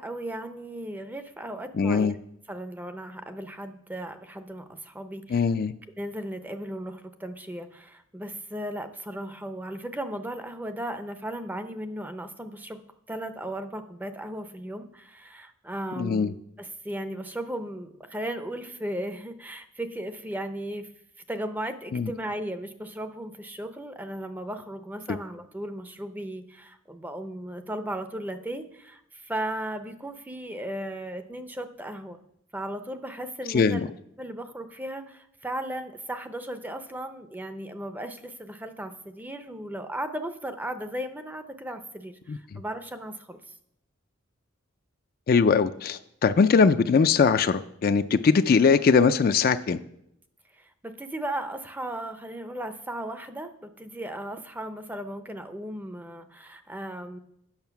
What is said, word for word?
أو يعني غير في أوقات معيّنة إمم. مثلًا لو أنا هاقابل حد هاقابل حد من أصحابي، إمم. ممكن ننزل نتقابل ونخرج تمشية، بس لأ بصراحة وعلى فكرة موضوع القهوة ده أنا فعلًا باعاني منه، أنا أصلًا باشرب تلات أو أربع كوبايات قهوة في اليوم، آمم، إمم. بس يعني باشربهم خلّينا نقول في في ك في يعني في تجمعات إمم. اجتماعية، مش باشربهم في الشغل، أنا لمّا باخرج مثلًا على طول مشروبي باقوم طالبة على طول لاتيه، فبيكون في آآ اتنين شوت قهوة، فعلى طول باحس إن أنا الأيام فاهم آه. اللي باخرج فيها فعلًا الساعة حداشر دي أصلًا يعني ما بابقاش لسه دخلت على السرير، ولو قاعدة بافضل قاعدة زي ما أنا قاعدة كده على السرير، إمم، ما إمم. باعرفش أنعس خالص. حلو أوي. طيب أنتِ لمّا بتنامي الساعة عشرة يعني بتبتدي تقلقي كده مثلًا الساعة كام؟ بابتدي بقى أصحى خلّينا نقول على الساعة واحدة بابتدي أصحى مثلًا ممكن أقوم آمم